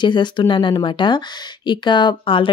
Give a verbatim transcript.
చేసేస్తున్నాను అనమాట. ఇక ఆల్రెడీ